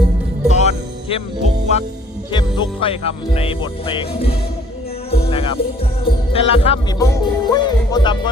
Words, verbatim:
ตอนเข้มทุกวรรคเข้มทุกถ้อยคำในบทเพลงนะครับแต่ละคำนี่พวกพวกต่ำกว่า